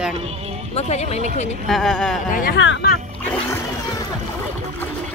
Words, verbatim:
เมื่อคืนยังไม่ไม่คืนเนี่ยเออเออเออเดี๋ยวจะหามา